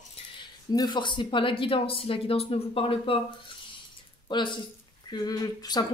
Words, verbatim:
Ne forcez pas la guidance. Si la guidance ne vous parle pas, voilà, c'est que tout simplement